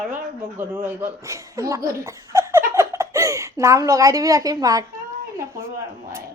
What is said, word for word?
মগধুৰ হৈ গ'ল মগধুৰ নাম লগাই দিবি ৰাখিম মাক নকৰোঁ আৰু মই